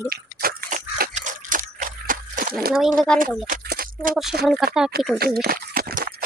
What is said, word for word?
Lagi na yung gagawin daw yan. Hanggang kursi parang kata-kati ko dito.